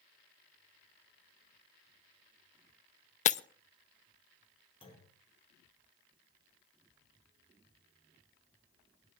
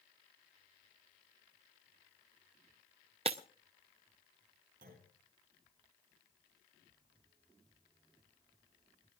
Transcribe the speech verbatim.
(no speech)